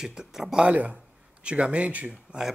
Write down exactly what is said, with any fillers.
trabalha antigamente, na época